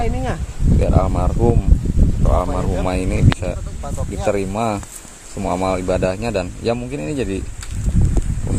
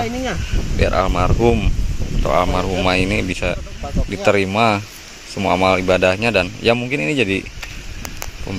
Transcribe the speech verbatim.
biar almarhum atau almarhumah ini bisa diterima semua amal ibadahnya, dan ya mungkin ini jadi